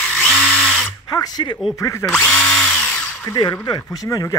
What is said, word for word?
확실히 오 브레이크 잘 됐다. 근데 여러분들 보시면 여기